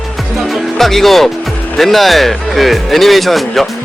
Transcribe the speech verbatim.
딱 이거 옛날 그 애니메이션 여,